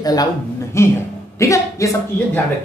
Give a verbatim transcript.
Allowed नहीं है। ठीक है, ये सब चीजें ध्यान रखिए।